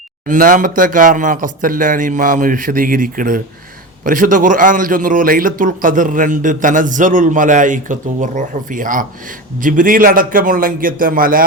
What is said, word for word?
രണ്ടാമത്തെ കാരണം ഖസ്തല്ലാനി ഇമാം വിശദീകരിക്കുന്നത് പരിശുദ്ധ ഖുർആനിൽ ചൊന്നൊരു ലൈലത്തുൽ ഖദർ രണ്ട് തനസ്സലുൽ മലായികത്തു വറൂഹു ഫിഹാ ജിബ്രീൽ അടക്കമുള്ളങ്കത്തെ മലാ